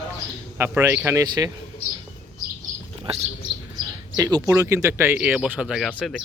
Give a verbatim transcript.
আপনারা এখানে এসে এই উপরেও কিন্তু একটা এ বসার জায়গা আছে।